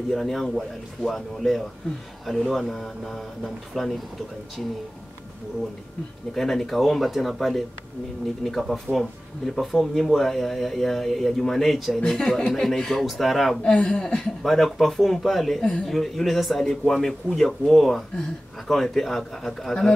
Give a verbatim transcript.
Jirani yangu alikuwa ameolewa. Mm. Aliolewa na na, na mtu fulani kutoka nchini Burundi. Mm. Nikaenda nikaomba tena pale nikaperform. Mm. Niliperform nyimbo ya ya ya, ya Juma Nature inaitwa inaitwa Ustaarabu. Baada ya kuperform pale yule, yule sasa alikuwa amekuja kuoa akawa